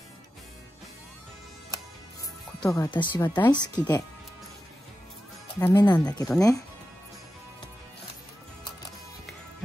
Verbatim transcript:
ことが私は大好きでダメなんだけどね。